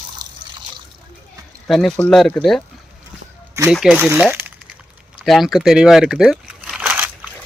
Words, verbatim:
தண்ணி ஃபுல்லாக இருக்குது, லீக்கேஜ் இல்லை, டேங்க்கு தெளிவாக இருக்குது.